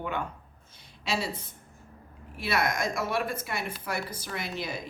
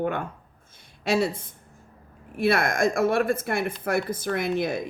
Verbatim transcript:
water. And it's, you know, a, a lot of it's going to focus around your,